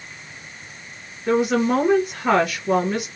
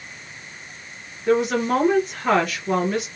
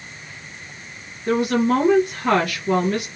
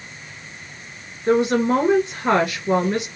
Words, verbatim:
There was a moment's hush while Miss